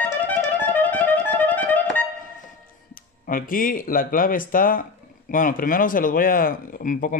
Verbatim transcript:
Aquí la clave está, bueno, primero se los voy a un poco